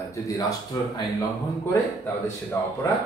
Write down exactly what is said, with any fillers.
যদি রাষ্ট্র আইন লঙ্ঘন করে তাহলে সেটা অপরাধ।